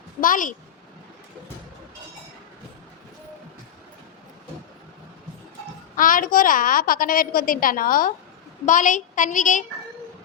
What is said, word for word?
Bali ఆడుకోరా, పక్కన పెట్టుకొని తింటాను. బాలే తన్విగే